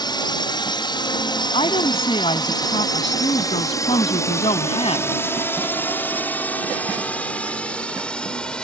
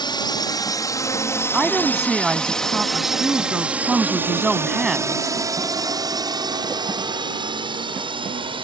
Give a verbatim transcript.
I don't say Isaac Copper steals those plums with his own hands.